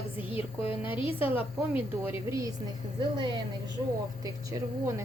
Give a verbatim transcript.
З гіркою нарізала помідорів різних, зелених, жовтих, червоних,